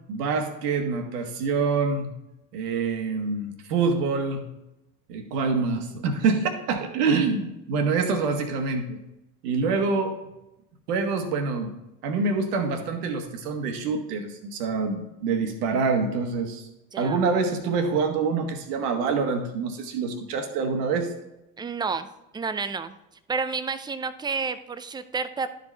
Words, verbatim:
básquet, natación, eh, fútbol, eh, ¿cuál más? Bueno, estos básicamente. Y luego, juegos, bueno, a mí me gustan bastante los que son de shooters, o sea, de disparar. Entonces, Ya. alguna vez estuve jugando uno que se llama Valorant, no sé si lo escuchaste alguna vez. No, no, no, no. Pero me imagino que por shooter te